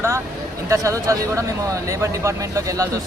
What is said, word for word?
ఇంత చదువు చదివి కూడా మేము లేబర్ డిపార్ట్మెంట్లోకి వెళ్ళాల్సి వస్తుంది.